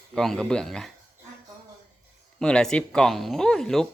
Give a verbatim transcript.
กล่องกระเบื้องกะมือละสิบกล่องโอ้ยลุบ